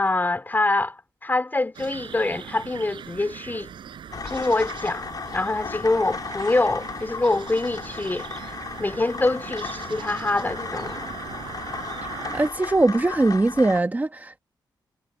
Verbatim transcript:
啊、呃，他他在追一个人，他并没有直接去跟我讲，然后他就跟我朋友，就是跟我闺蜜去，每天都去嘻嘻哈哈的这种。呃，其实我不是很理解他，